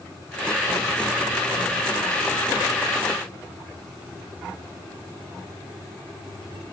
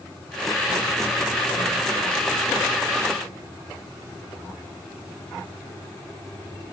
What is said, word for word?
(no speech)